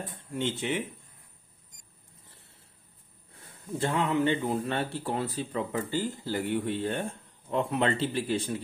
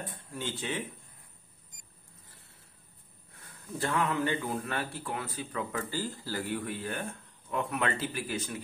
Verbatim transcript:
नीचे जहां हमने ढूंढना है कि कौन सी प्रॉपर्टी लगी हुई है ऑफ मल्टीप्लिकेशन की